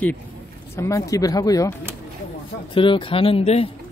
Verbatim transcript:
산만집을 하고요. 들어가는데